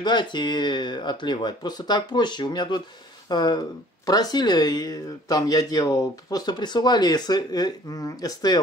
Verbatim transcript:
и отливать. Просто так проще. У меня тут э, просили, там я делал, просто присылали эс тэ эл